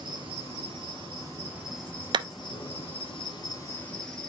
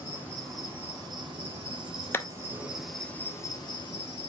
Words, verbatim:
(no speech)